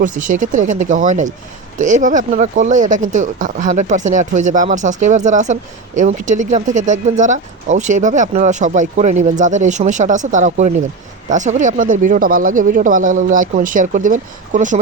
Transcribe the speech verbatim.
করছি, সেক্ষেত্রে এখান থেকে হয় নাই। তো এইভাবে আপনারা করলে এটা কিন্তু হান্ড্রেড পার্সেন্ট অ্যাড হয়ে যাবে। আমার সাবস্ক্রাইবার যারা আছেন এবং কি টেলিগ্রাম থেকে দেখবেন যারা, অবশ্যই এইভাবে আপনারা সবাই করে নেবেন, যাদের এই সমস্যাটা আছে তারাও করে নেবেন। তো আশা করি আপনাদের ভিডিওটা ভালো লাগে। ভিডিওটা ভালো লাগলে লাইক কমেন্ট শেয়ার করে দেবেন। কোনো সময়